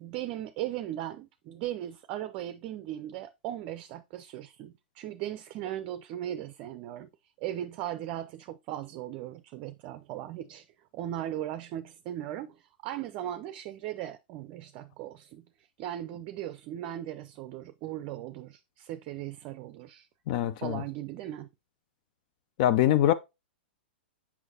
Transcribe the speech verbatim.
Benim evimden deniz arabaya bindiğimde on beş dakika sürsün. Çünkü deniz kenarında oturmayı da sevmiyorum. Evin tadilatı çok fazla oluyor, rutubetten falan, hiç onlarla uğraşmak istemiyorum. Aynı zamanda şehre de on beş dakika olsun. Yani bu biliyorsun Menderes olur, Urla olur, Seferihisar olur Evet, evet. falan gibi değil mi? Ya beni bırak